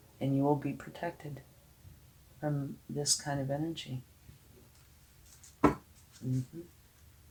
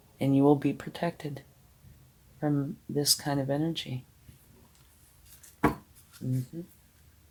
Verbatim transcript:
and you will be protected from this kind of energy. Mm-hmm.